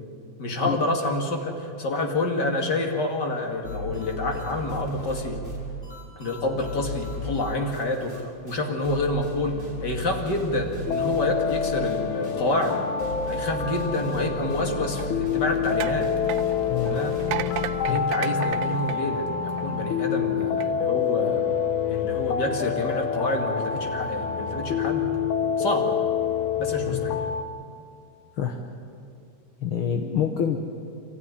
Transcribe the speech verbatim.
مش إمم. هاقدر أصحى من الصبح صباح الفل أنا شايف آه، آه، أنا يعني لو اللي اتع اتعامل مع أب قاسي، إن الأب القاسي مطلّع عين في حياته وشاف إن هو غير مقبول، هيخاف جدًا إن هو يك يكسر ال القواعد، هيخاف جدًا وهيبقى موسوس في اتباع التعليمات، تمام؟ أنت عايزني أكون ليه؟ أكون بني آدم اللي هو اللي هو بيكسر جميع القواعد وما بيلتفتش لح ما بيلتفتش لحد، صعب بس مش مستحيل. صح. يعني ممكن